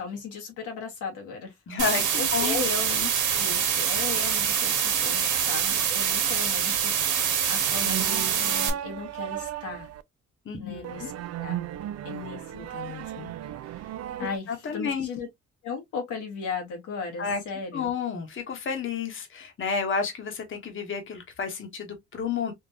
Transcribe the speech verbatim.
Eu me senti super abraçada agora. Ai, que Porque bom. eu isso, eu realmente preciso, sabe? Eu literalmente acordei e eu não quero estar, né, Uhum. nesse lugar. É nesse lugar mesmo. Ai, tô me Exatamente. sentindo até um pouco aliviada agora, Ah, que sério. bom, fico feliz, né. Eu acho que você tem que viver aquilo que faz sentido para o mo